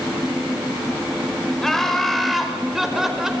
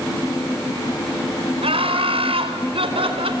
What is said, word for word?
(no speech)